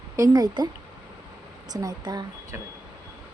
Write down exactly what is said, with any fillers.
ಹೆಂಗೈತೆ? ಚೆನ್ನಾಯ್ತಾ?